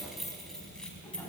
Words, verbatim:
(no speech)